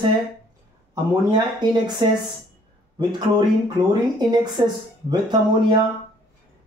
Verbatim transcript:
है ammonia in excess with chlorine, chlorine in excess with ammonia,